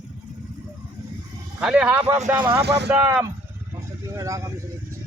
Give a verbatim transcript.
খালি half half দাম half half দাম।